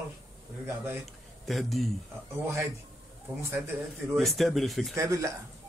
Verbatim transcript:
ويرجع بقى ايه؟ تهديه. هو هادي فمستعد يستقبل الفكره. يستقبل لا